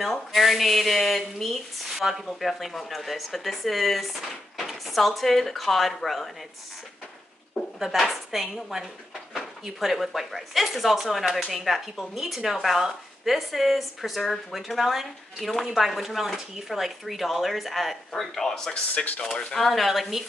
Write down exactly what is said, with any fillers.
milk, marinated meat. A lot of people definitely won't know this, but this is salted cod roe, and it's the best thing when you put it with white rice. This is also another thing that people need to know about. This is preserved winter melon. You know when you buy winter melon tea for like three dollars at... three dollars, it's like six dollars. I don't know, like meat